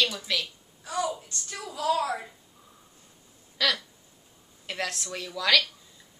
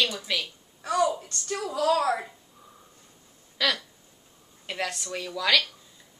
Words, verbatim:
with me. No, it's too hard. Huh. If that's the way you want it.